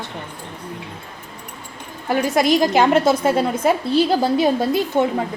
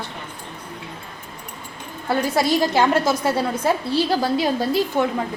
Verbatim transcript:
ಅಲ್ಲ ನೋಡಿ ಸರ್, ಈಗ ಕ್ಯಾಮ್ರಾ ತೋರಿಸ್ತಾ ಇದೆ ನೋಡಿ ಸರ್, ಈಗ ಬಂದು ಒಂದು ಬಂದು ಫೋಲ್ಡ್ ಮಾಡಿಬಿಟ್ಟು